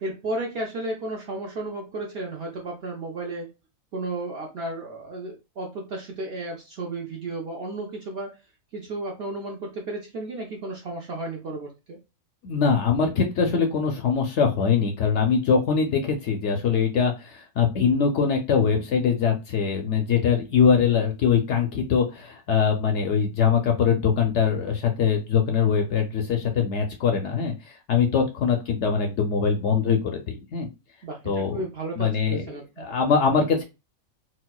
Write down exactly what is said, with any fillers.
এরপরে কি আসলে কোনো সমস্যা অনুভব করেছিলেন? হয়তোবা আপনার মোবাইলে কোনো আপনার অ অপ্রত্যাশিত অ্যাপস, ছবি, ভিডিও বা অন্য কিছু বা কিছু আপনি অনুমান করতে পেরেছিলেন কি? নাকি কোনো সমস্যা হয়নি পরবর্তীতে? না, আমার ক্ষেত্রে আসলে কোনো সমস্যা হয়নি। কারণ আমি যখনই দেখেছি যে আসলে এইটা আ ভিন্ন কোনো একটা ওয়েবসাইটে যাচ্ছে, মা যেটার ইউআরএল আরকি ওই কাঙ্ক্ষিত আ মানে ওই জামা-কাপড়ের দোকানটার সাথে দোকানের ওয়েব অ্যাড্রেসের সাথে ম্যাচ করে না, হ্যাঁ? আমি তৎক্ষণাৎ কিন্তু আমার একদম মোবাইল বন্ধই করে দেই, হ্যাঁ? বাহ! তো এটা খুবই ভালো কাজ মানে করেছেন আপনি। আমা আমার কাছে